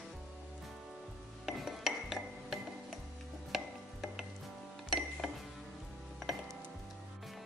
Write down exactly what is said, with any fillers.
(no speech)